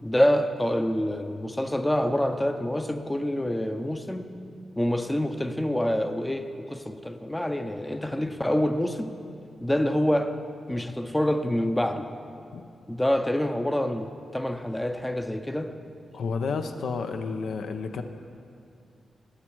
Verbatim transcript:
ده آه، المسلسل ده عبارة عن ثلاث مواسم، كل موسم ممثلين مختلفين و... وايه وقصة مختلفة. ما علينا، يعني انت خليك في اول موسم، ده اللي هو مش هتتفرج من بعده. ده تقريبا عبارة عن ثمان حلقات حاجة زي كده. هو ده يا اسطى ال- اللي كان